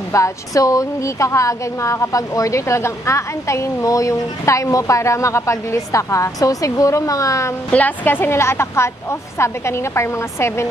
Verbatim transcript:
batch. So, hindi ka kaagad makakapag-order. Talagang aantayin mo yung time mo para makapaglista ka. So, siguro mga last kasi nila at a cut-off, sabi kanina, parang mga seven